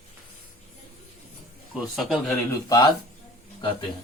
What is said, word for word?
को सकल घरेलू उत्पाद कहते हैं।